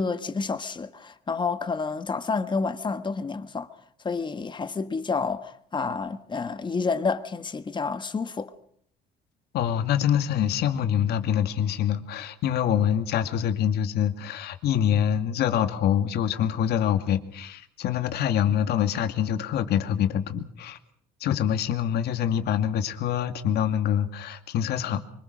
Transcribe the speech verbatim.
个几个小时，然后可能早上跟晚上都很凉爽，所以还是比较啊呃宜人的天气，比较舒服。哦，那真的是很羡慕你们那边的天气呢，因为我们加州这边就是一年热到头，就从头热到尾，就那个太阳呢，到了夏天就特别特别的毒，就怎么形容呢？就是你把那个车停到那个停车场。